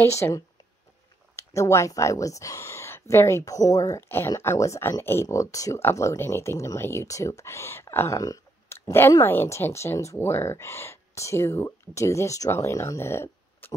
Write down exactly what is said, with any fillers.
The Wi-Fi was very poor, and I was unable to upload anything to my YouTube. Um, then my intentions were to do this drawing on the